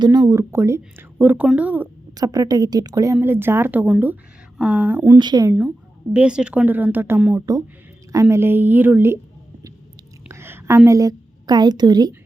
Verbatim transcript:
ಅದನ್ನು ಹುರ್ಕೊಳ್ಳಿ. ಹುರ್ಕೊಂಡು ಸಪ್ರೇಟಾಗಿ ಎತ್ತಿಟ್ಕೊಳ್ಳಿ. ಆಮೇಲೆ ಜಾರ್ ತೊಗೊಂಡು ಹುಣಸೆಹಣ್ಣು, ಬೇಯಿಸಿಟ್ಕೊಂಡಿರೋಂಥ ಟೊಮೊಟೊ, ಆಮೇಲೆ ಈರುಳ್ಳಿ, ಆಮೇಲೆ ಕಾಯಿ ತುರಿ,